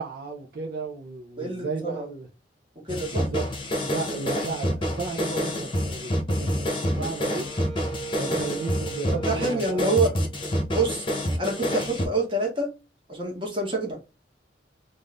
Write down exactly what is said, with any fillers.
وكده و- وايه اللي وازاي بقى بصراحه ال- وكده صح. لا لا لا بس انا عايز اقول لك القناع ده ده حلمي يعني هو. بص انا كنت هحط في اول ثلاثه عشان بص انا مش هكدب